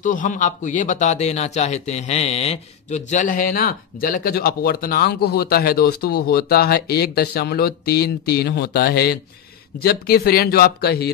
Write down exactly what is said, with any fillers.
तो हम आपको ये बता देना चाहते हैं, जो जल है ना, जल का जो अपवर्तनांक होता है दोस्तों वो होता है एक दशमलव तीन तीन होता है, जबकि फ्रेंड जो आपका हीरा